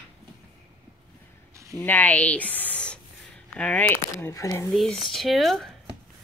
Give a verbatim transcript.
Nice. All right, let me put in these two.